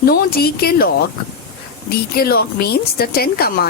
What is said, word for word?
No D K log. D K log means the ten commands